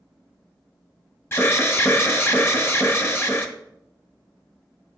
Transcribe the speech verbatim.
(no speech)